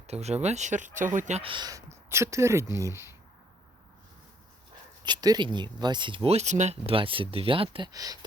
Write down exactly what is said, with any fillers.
Це вже вечір цього дня. Чотири дні. Чотири дні. двадцять восьме, двадцять дев'яте.